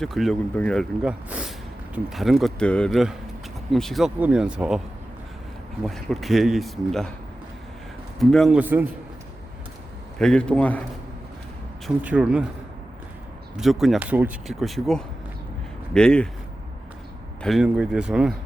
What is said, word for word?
근력 운동이라든가 좀 다른 것들을 조금씩 섞으면서 한번 해볼 계획이 있습니다. 분명한 것은 백 일 동안 천 킬로미터는 무조건 약속을 지킬 것이고, 매일 달리는 것에 대해서는